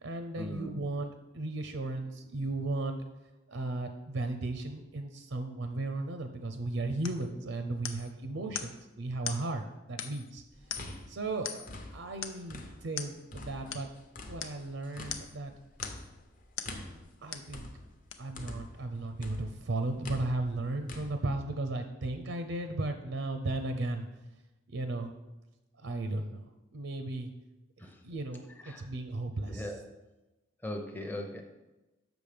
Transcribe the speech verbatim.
and uh, you Mm. want reassurance, you want uh, validation in some one way or another, because we are humans and we have emotions, we have a heart that beats. So I think that, but what I learned that I think I'm not, I will not be able to follow what I have learned from the past, because I think I did, but now then again, you know, I don't know. Maybe, you know, it's being hopeless. Yeah. Okay. Okay.